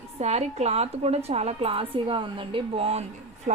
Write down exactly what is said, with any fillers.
Sari cloth కూడా చాలా క్లాసీగా ఉందండి, బాగుంది.